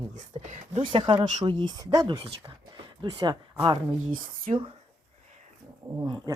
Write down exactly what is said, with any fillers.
їсти. Дуся хорошо їсть, да, Дусечка? Дуся гарно їсть всю.